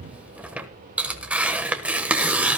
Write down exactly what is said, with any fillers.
(no speech)